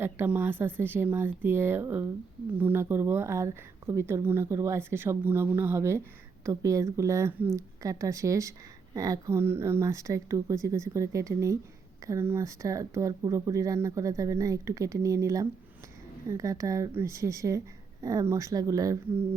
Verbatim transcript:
একটা মাছ আছে, সেই মাছ দিয়ে ভুনা করব আর কবিতর ভুনা করব। আজকে সব ভুনা ভুনা হবে। তো পেঁয়াজগুলা কাটা শেষ, এখন মাছটা একটু কচি কচি করে কেটে নিই, কারণ মাছটা তো আর পুরোপুরি রান্না করা যাবে না, একটু কেটে নিয়ে নিলাম। কাটার শেষে মশলাগুলো